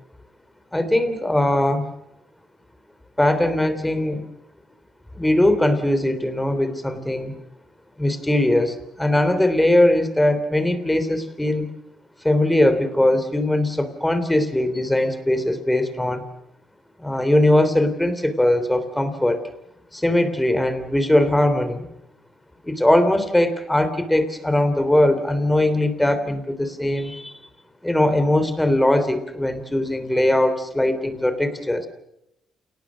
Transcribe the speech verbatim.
I think uh, pattern matching, we do confuse it, you know, with something mysterious. And another layer is that many places feel familiar because humans subconsciously design spaces based on uh, universal principles of comfort, symmetry, and visual harmony. It's almost like architects around the world unknowingly tap into the same, you know, emotional logic when choosing layouts, lightings, or textures.